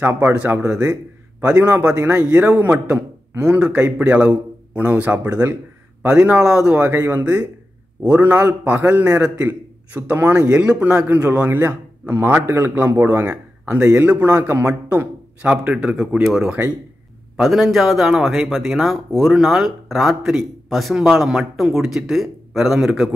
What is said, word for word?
சாப்பாடு சாப்பிட்றது. பதிமூணாவது பார்த்தீங்கன்னா இரவு மட்டும் மூன்று கைப்பிடி அளவு உணவு சாப்பிடுதல். பதினாலாவது வகை வந்து ஒரு நாள் பகல் நேரத்தில் சுத்தமான எள்ளு புண்ணாக்குன்னு சொல்லுவாங்க இல்லையா, இந்த மாட்டுகளுக்கெல்லாம் போடுவாங்க, அந்த எள்ளு புண்ணாக்கை மட்டும் சாப்பிட்டுட்டு இருக்கக்கூடிய ஒரு வகை. பதினஞ்சாவதான வகை பார்த்திங்கன்னா ஒரு நாள் ராத்திரி பசும்பாலை மட்டும் குடிச்சிட்டு விரதம் இருக்கக்கூடிய